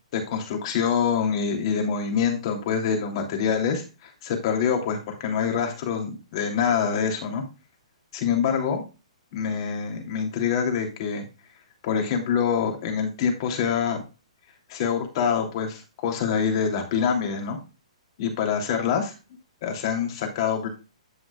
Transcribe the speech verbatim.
de construcción y, y de movimiento, pues, de los materiales, se perdió, pues, porque no hay rastros de nada de eso, ¿no? Sin embargo, me, me intriga de que, por ejemplo, en el tiempo se ha, se ha hurtado, pues, cosas ahí de las pirámides, ¿no? Y para hacerlas, eh, se han sacado